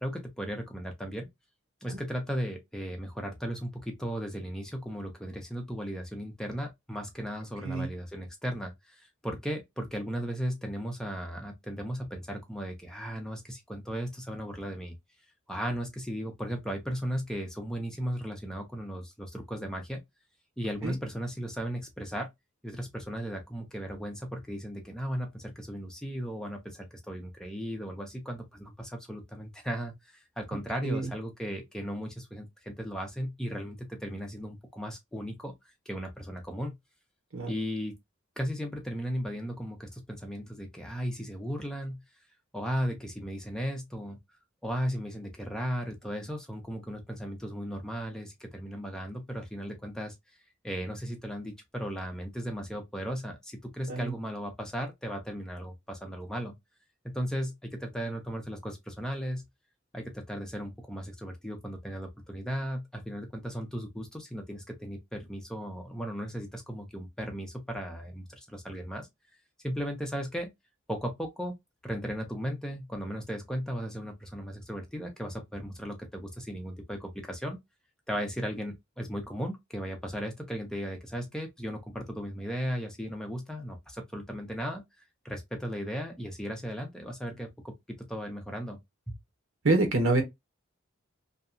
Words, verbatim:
Algo que te podría recomendar también es que trata de, de mejorar tal vez un poquito desde el inicio, como lo que vendría siendo tu validación interna, más que nada sobre la Okey, validación externa. ¿Por qué? Porque algunas veces tenemos a, a- tendemos a pensar como de que, ah, no, es que si cuento esto se van a burlar de mí. Ah, no, es que si digo, por ejemplo, hay personas que son buenísimas relacionado con los, los trucos de magia y algunas okey, personas sí lo saben expresar y otras personas les da como que vergüenza porque dicen de que no, van a pensar que soy un lucido, o van a pensar que estoy un creído o algo así, cuando pues no pasa absolutamente nada. Al contrario, es okey. algo que, que no muchas gen- gentes lo hacen y realmente te termina siendo un poco más único que una persona común. Claro, Y casi siempre terminan invadiendo como que estos pensamientos de que, ay, si se burlan, o ah, de que si me dicen esto, o ah, si me dicen de qué raro y todo eso, son como que unos pensamientos muy normales y que terminan vagando, pero al final de cuentas, eh, no sé si te lo han dicho, pero la mente es demasiado poderosa. Si tú crees que algo claro, malo va a pasar, te va a terminar algo, pasando algo malo. Entonces, hay que tratar de no tomarse las cosas personales, hay que tratar de ser un poco más extrovertido cuando tengas la oportunidad. Al final de cuentas son tus gustos y no tienes que tener permiso, bueno, no necesitas como que un permiso para eh, mostrárselos a alguien más. Simplemente, ¿sabes qué? Poco a poco, reentrena tu mente. Cuando menos te des cuenta, vas a ser una persona más extrovertida que vas a poder mostrar lo que te gusta sin ningún tipo de complicación. Te va a decir alguien, es muy común que vaya a pasar esto, que alguien te diga de que, ¿sabes qué? Pues yo no comparto tu misma idea y así no me gusta. No pasa absolutamente nada. Respetas la idea y así ir hacia adelante. Vas a ver que poco a poquito todo va a ir mejorando. Fíjate que no había